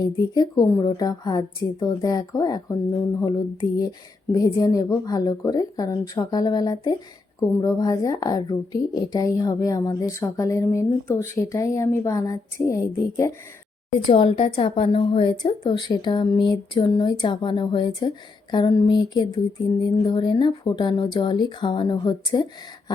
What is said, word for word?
এইদিকে কুমড়োটা ভাজছি। তো দেখো এখন নুন হলুদ দিয়ে ভেজে নেব ভালো করে, কারণ সকালবেলাতে কুমড়ো ভাজা আর রুটি এটাই হবে আমাদের সকালের মেনু। তো সেটাই আমি বানাচ্ছি। এইদিকে জলটা চাপানো হয়েছে, তো সেটা মেয়ের জন্যই চাপানো হয়েছে, কারণ মেয়েকে দুই তিন দিন ধরে না ফোটানো জলই খাওয়ানো হচ্ছে।